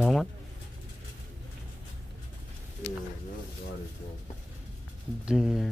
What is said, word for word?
Mama? Yeah, that's right. Damn.